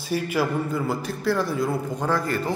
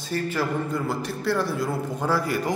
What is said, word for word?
세입자 분들 뭐 택배라든지 이런 거 보관하기에도